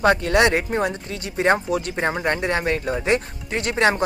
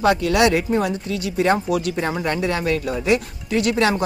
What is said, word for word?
பாக்கியில் Redmi வந்து three GB RAM four GB RAM ரெண்டு RAM வேரியண்ட்டில் வருது. Three GB RAM